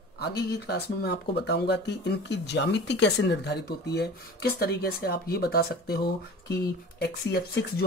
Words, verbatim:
आगे की क्लास में मैं आपको बताऊंगा कि इनकी ज्यामिति कैसे निर्धारित होती है, किस तरीके से आप ये बता सकते हो कि एक्स सी एफ सिक्स जो